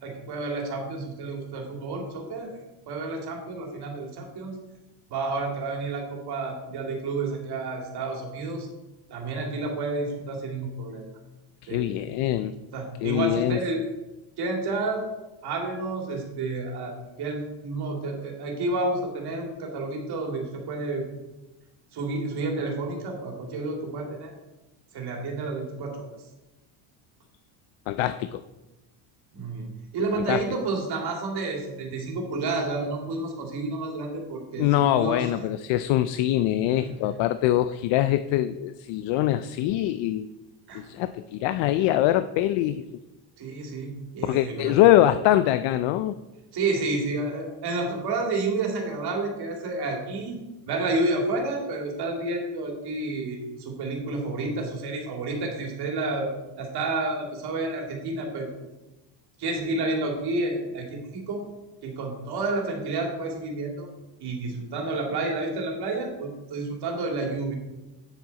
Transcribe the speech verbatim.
like, fue a ver la Champions, si a usted le gusta el fútbol, soccer, fue a ver la Champions, la final de la Champions, va ahora que va a venir la Copa Mundial de Clubes acá a Estados Unidos, también aquí la puede disfrutar sin ningún problema. Qué bien. O sea, qué igual bien. Si ustedes quieren echar, háblenos, este, a, aquí vamos a tener un cataloguito donde usted puede su, su guía telefónica para cualquier duda que pueda tener, se le atiende a las veinticuatro horas. Fantástico. Muy bien. Y los pantallitos pues nada más son de setenta y cinco pulgadas, ¿verdad? No pudimos conseguir uno más grande porque... No, bueno, pero si es un cine esto, aparte vos girás este sillón así y ya te tirás ahí a ver pelis. Sí, sí. Porque sí, llueve bastante acá, ¿no? Sí, sí, sí. En las temporadas de lluvia es agradable que hace aquí, ver la lluvia afuera, pero estás viendo aquí su película favorita, su serie favorita, que si usted la, la está, empezó a ver en Argentina, pero quiere seguirla viendo aquí, aquí en México, y con toda la tranquilidad puede seguir viendo y disfrutando de la playa, la vista de la playa, o disfrutando de la lluvia.